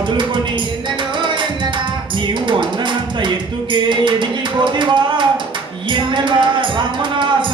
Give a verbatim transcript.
మొదలుకొని నీవు అందనంత ఎత్తుకే ఎదిగిపోతివా ఎన్నెల రామనా